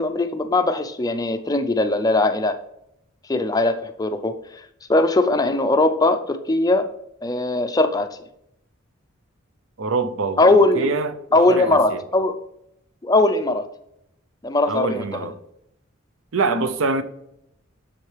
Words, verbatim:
أمريكا ما بحسه يعني ترندي لل- للعائلات. كثير العائلات بيحبوا يروحوا. بس بشوف أنا إنه أوروبا، تركيا، آه، شرق آسيا، أوروبا أو ال- وتركيا أو وشرق الإمارات آسيا. أو أو الإمارات الإمارات أو العربية المتحدة. الإمارات. لا بص، أنا